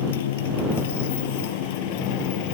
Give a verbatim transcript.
(no speech)